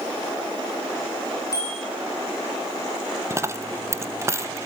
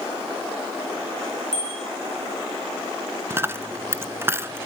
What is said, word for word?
(no speech)